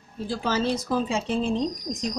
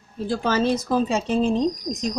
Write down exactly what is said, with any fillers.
ये जो पानी इसको हम फेंकेंगे नहीं, इसी को